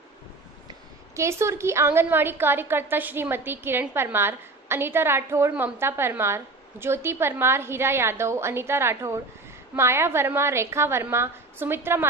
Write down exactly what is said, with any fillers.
केसुर की आंगनवाड़ी कार्यकर्ता श्रीमती किरण परमार, अनीता राठौड़, ममता परमार, ज्योति परमार, हीरा यादव, अनीता राठौड़, माया वर्मा, रेखा वर्मा, सुमित्रा